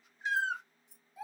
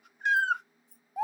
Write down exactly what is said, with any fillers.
(no speech)